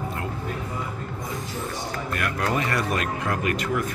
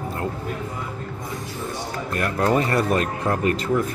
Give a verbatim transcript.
Nope. Yeah, but I only had like probably two or three.